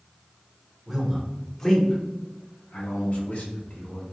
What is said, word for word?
"Wilma, leap!" I almost whispered the order.